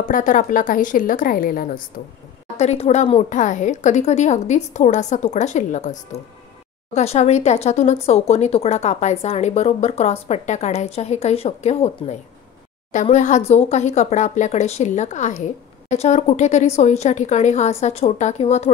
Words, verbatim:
कपडा तर आपला काही शिल्लक राहिलेला नसतो. तरी थोडा मोठा आहे, कधी कधी अगदीच थोडासा तुकडा शिल्लक असतो. मग अशा वेळी त्याच्यातूनच चौकोनी तुकडा कापायचा आणि बरोबर क्रॉस पट्ट्या काढायच्या हे काही शक्य होत नाही. त्यामुळे हा जो काही कपडा आपल्याकडे शिल्लक आहे त्याच्यावर कुठेतरी सोयीच्या ठिकाणी हा असा छोटा किंवा थोडा